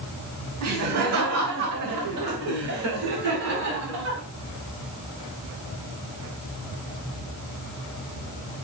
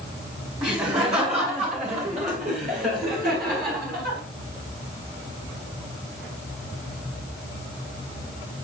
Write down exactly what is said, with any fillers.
(no speech)